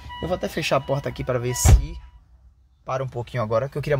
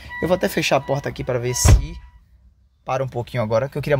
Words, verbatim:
Eu vou até fechar a porta aqui para ver se para um pouquinho agora, que eu queria